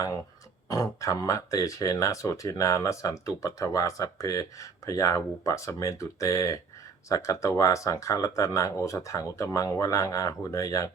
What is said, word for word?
ธรรมะเตเชนะโสทินานะสันตุปัทวาสัพเพพยาวูปะสเมนตุเตสักขตวาสังฆรัตนังโอสถังอุตมังวลังอาหุเนยัง